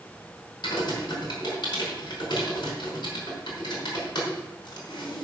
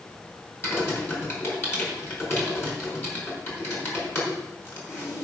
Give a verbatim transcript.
(no speech)